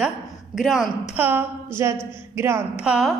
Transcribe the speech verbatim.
grandpa, زد grandpa